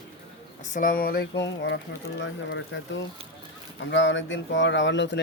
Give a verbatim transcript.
আসসালামু আলাইকুম ওয়া রাহমাতুল্লাহি ওয়া বারাকাতুহু। আমরা অনেকদিন পর আবার নতুন